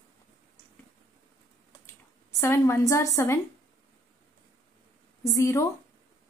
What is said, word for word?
seven ones are seven, zero,